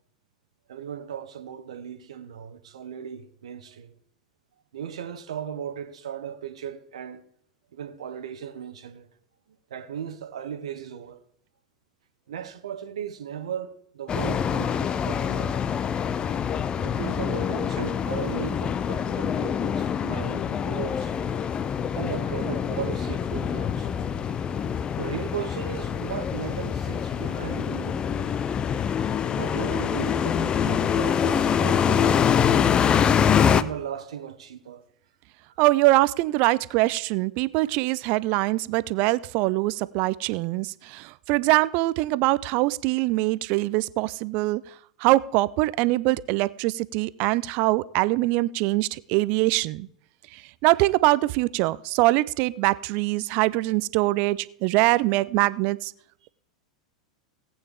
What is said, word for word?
Everyone talks about the lithium now, it's already mainstream. News channels talk about it, startup pitch it, and even politicians mention it. That means the early phase is over. Next opportunity is never the one everyone wants it, but that's the problem. Many people say others say fully launched. The real question is what happens next to that. Longer lasting or cheaper? Oh, you're asking the right question. People chase headlines, but wealth follows supply chains. For example, think about how steel made railways possible, how copper enabled electricity, and how aluminium changed aviation. Now, think about the future: solid state batteries, hydrogen storage, rare mag- magnets.